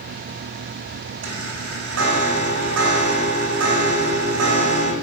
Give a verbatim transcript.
(no speech)